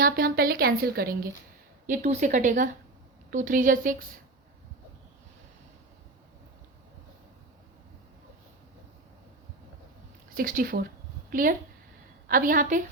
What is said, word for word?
यहाँ पे हम पहले कैंसिल करेंगे, ये टू से कटेगा, टू थ्री जा सिक्स, सिक्सटी फोर, क्लियर। अब यहाँ पे